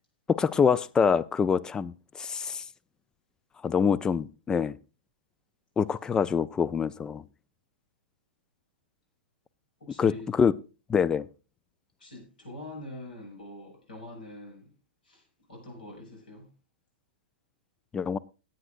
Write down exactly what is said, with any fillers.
폭삭소와 수다 그거 참 아 너무 좀 네 울컥해 가지고 그거 보면서. 그 혹시 그 네네. 혹시 좋아하는 뭐 영화는 어떤 거 있으세요? 영화